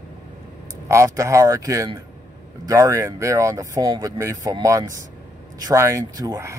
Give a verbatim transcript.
after Hurricane Dorian. They're on the phone with me for months trying to